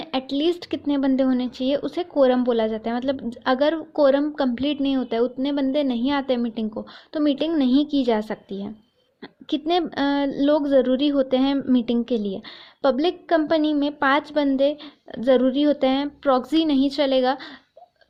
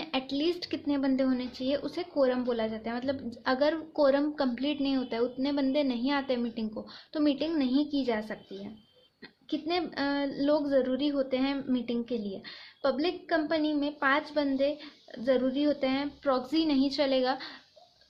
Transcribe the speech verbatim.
At least कितने बंदे होने चाहिए, उसे कोरम बोला जाता है। मतलब अगर कोरम कंप्लीट नहीं होता है, उतने बंदे नहीं आते मीटिंग को, तो मीटिंग नहीं की जा सकती है। कितने लोग ज़रूरी होते हैं मीटिंग के लिए? पब्लिक कंपनी में पाँच बंदे ज़रूरी होते हैं, प्रॉक्सी नहीं चलेगा।